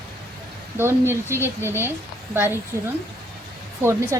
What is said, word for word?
दोन मिरची घेतलेली आहे बारीक चिरून, फोडणीसाठी